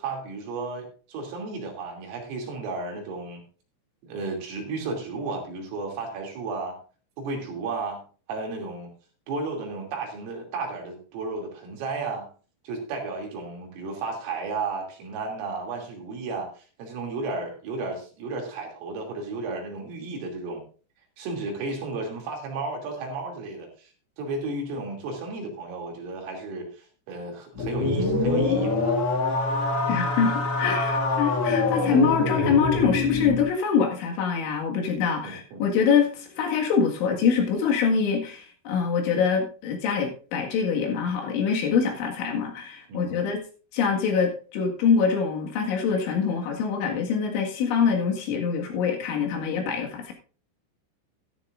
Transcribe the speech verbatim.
他比如说做生意的话，你还可以送点儿那种呃植绿色植物啊，比如说发财树啊、富贵竹啊，还有那种多肉的那种大型的大点儿的多肉的盆栽呀、就代表一种，比如发财呀、平安呐、万事如意啊，像这种有点儿有点儿有点儿彩头的，或者是有点儿那种寓意的这种，甚至可以送个什么发财猫啊、招财猫之类的。特别对于这种做生意的朋友，我觉得还是呃很很有意义、很有意义的。发财猫、招财猫这种是不是都是饭馆才放呀？我不知道。我觉得发财树不错，即使不做生意，嗯、我觉得呃家里摆这个也蛮好的，因为谁都想发财嘛。我觉得像这个就中国这种发财树的传统，好像我感觉现在在西方的那种企业中，有时候我也看见他们也摆一个发财